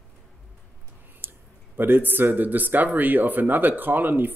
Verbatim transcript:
But it's uh, the discovery of another colony